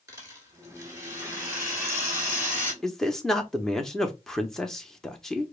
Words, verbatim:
Is this not the mansion of Princess Hidachi?